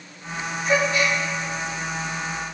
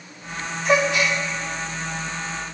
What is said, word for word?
(no speech)